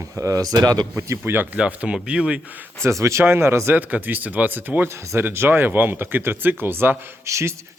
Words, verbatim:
зарядок по типу як для автомобілів. Це звичайна розетка двісті двадцять вольт, заряджає вам такий трицикл за шість